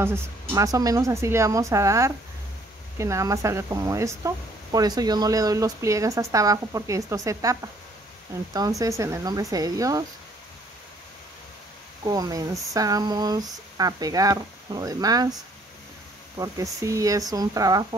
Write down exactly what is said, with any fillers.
Entonces más o menos así le vamos a dar, que nada más salga como esto. Por eso yo no le doy los pliegues hasta abajo, porque esto se tapa. Entonces, en el nombre de Dios, comenzamos a pegar lo demás, porque sí es un trabajo